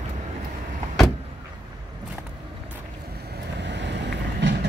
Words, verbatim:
(no speech)